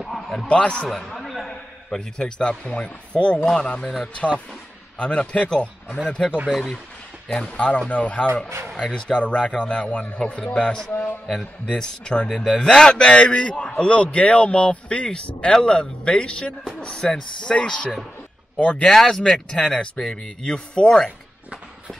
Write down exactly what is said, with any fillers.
and bustling. But he takes that point. four one, I'm in a tough, I'm in a pickle. I'm in a pickle, baby. And I don't know how, I just got a racket on that one and hope for the best. And this turned into that, baby! A little Gael Monfils elevation sensation. Orgasmic tennis, baby. Euphoric.